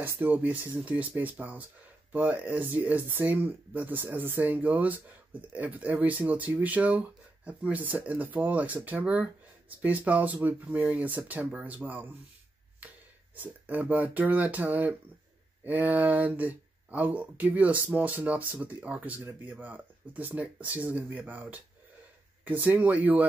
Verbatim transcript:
there will be a season three of Spaceballs. But as the, as the same, but this, as the saying goes, with every, with every single T V show that premieres in the fall, like September, Spaceballs will be premiering in September as well. So, uh, but during that time, and I'll give you a small synopsis of what the arc is going to be about, what this next season is going to be about. Considering what you